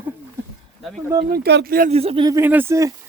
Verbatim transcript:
Ang daming kartiyan dito sa Pilipinas eh.